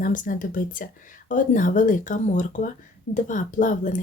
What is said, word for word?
Нам знадобиться одна велика морква, два плавлених